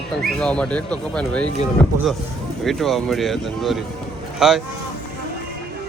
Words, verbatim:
પતંગ ચગાવવા માટે એક તો કપાઈને વહી ગયો, વીટવા મળી હતા દોરી. હાય